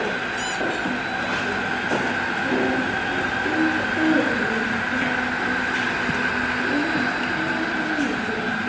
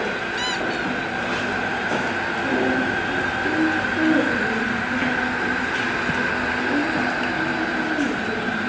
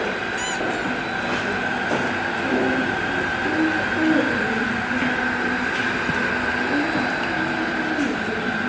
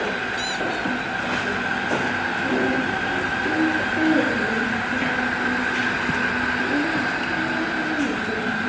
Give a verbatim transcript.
(no speech)